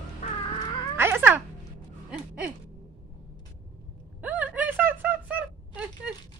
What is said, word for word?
Ayo Sal. Eh, eh. Eh, Sal, Sal, Sal. Eh, eh.